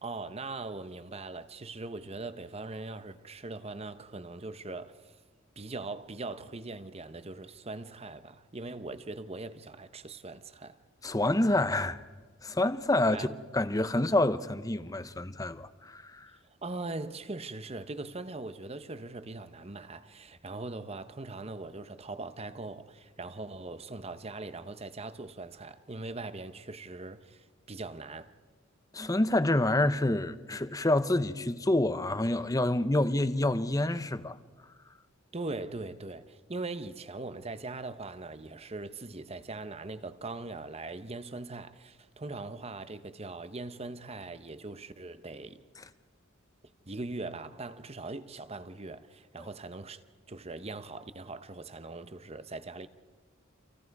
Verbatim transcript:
哦，那我明白了。其实我觉得北方人要是吃的话，那可能就是比较比较推荐一点的，就是酸菜吧，因为我觉得我也比较爱吃酸菜。酸菜，酸菜就对，感觉很少有餐厅有卖酸菜吧？啊，确实是这个酸菜，我觉得确实是比较难买。然后的话，通常呢，我就是淘宝代购，然后送到家里，然后在家做酸菜，因为外边确实比较难。酸菜这玩意儿是是是要自己去做啊，然后要要用要腌要腌是吧？对对对，因为以前我们在家的话呢，也是自己在家拿那个缸呀来腌酸菜。通常的话，这个叫腌酸菜，也就是得一个月吧，半至少小半个月，然后才能是就是腌好，腌好之后才能就是在家里